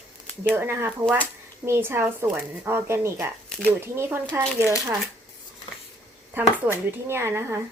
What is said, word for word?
เยอะนะคะเพราะว่ามีชาวสวนออร์แกนิกอะอยู่ที่นี่ค่อนข้างเยอะค่ะทำสวนอยู่ที่นี่นะคะ